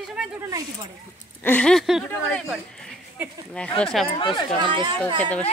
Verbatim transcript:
দেখো সব দুষ্ট দুষ্ট খেতে বসে